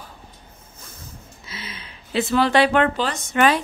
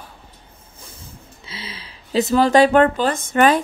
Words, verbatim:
It's multi-purpose, right?